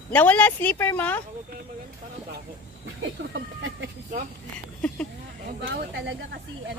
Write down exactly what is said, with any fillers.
Nawala slipper mo? Parang baho. Mabaho talaga kasi ano.